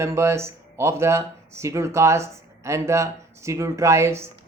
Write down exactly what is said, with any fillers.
members of the scheduled castes and the scheduled tribes